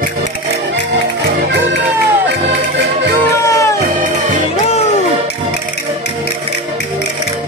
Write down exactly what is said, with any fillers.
(no speech)